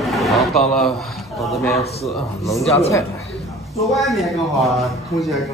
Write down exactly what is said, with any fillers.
好，到了到这边是农家菜。做外面更好，空气还更好。